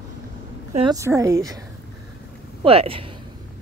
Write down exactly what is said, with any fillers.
That's right. What?